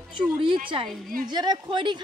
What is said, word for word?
চুরি চাই, নিজেরা খড়ি